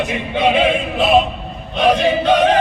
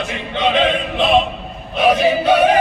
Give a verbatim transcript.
Zingarella, a Zingarella.